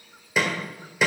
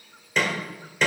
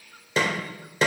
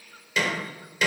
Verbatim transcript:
(no speech)